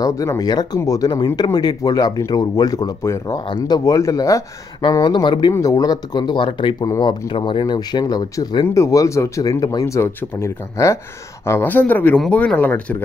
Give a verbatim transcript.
அதாவது நம்ம இறக்கும்போது நம்ம இன்டர்மீடியட் வேர்ல்டு அப்படின்ற ஒரு வேர்ல்டுக்குள்ளே போயிடுறோம். அந்த வேர்ல்டில் நம்ம வந்து மறுபடியும் இந்த உலகத்துக்கு வந்து வர ட்ரை பண்ணுவோம் அப்படின்ற மாதிரியான விஷயங்களை வச்சு ரெண்டு வேர்ல்ட்ஸை வச்சு ரெண்டு மைண்ட்ஸை வச்சு பண்ணியிருக்காங்க. வசந்த் ரவி ரொம்பவே நல்லா நடிச்சிருக்காரு.